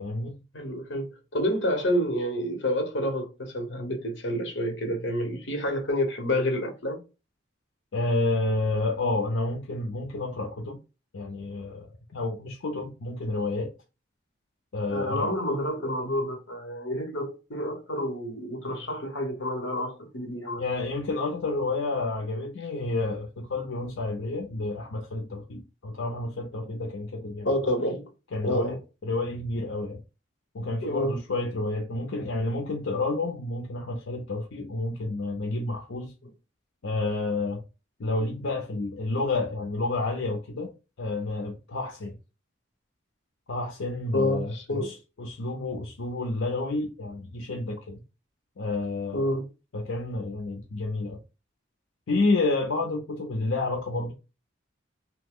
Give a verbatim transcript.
فاهمني؟ حلو حلو. طب انت عشان يعني في اوقات فراغك مثلا حبيت تتسلى شويه كده، تعمل في حاجه تانية تحبها غير الافلام؟ اه آه، انا ممكن ممكن اقرا كتب يعني، آه، او مش كتب، ممكن روايات. آه، انا عمري آه، ما جربت الموضوع ده، فيعني يا ريت لو تحكي لي اكتر و... وترشح لي حاجه كمان لو انا عاوز ابتدي بيها مثلا. يعني يمكن اكتر روايه عجبتني هي في قلبي انثى عبريه لاحمد خالد توفيق. هو طبعا احمد خالد توفيق ده كان كاتب اه يعني، طبعا. كان اه. روائي روائي كبير قوي يعني. وكان في برضه اه. شويه روايات ممكن يعني ممكن تقرا لهم، ممكن احمد خالد توفيق وممكن نجيب محفوظ. آه لو ليك بقى في اللغه يعني لغه عاليه وكده، آه طه حسين. طه حسين اه. آه، حسين. أس- أسلوبه أسلوبه اللغوي يعني يشدك كده. آه، مم. فكان يعني جميل أوي. في آه، بعض الكتب اللي لها علاقة برضه